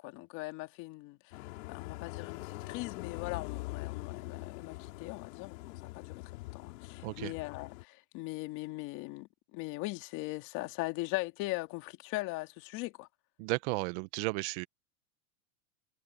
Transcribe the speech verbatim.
quoi. Donc, heu, elle m'a fait une bah, on va pas dire une petite crise, mais voilà, on ouais, on elle m'a elle m'a quittée, on va dire. Bon, ça a pas duré très longtemps, hein. OK. Mais, heu, mais mais mais mais oui, c'est ça ça a déjà été, heu, conflictuel à ce sujet, quoi. D'accord, ouais, donc déjà, beh, je suis